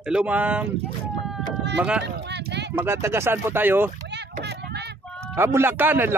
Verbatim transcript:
Hello ma'am. Mga mga taga saan po tayo? Ah, Bulacan.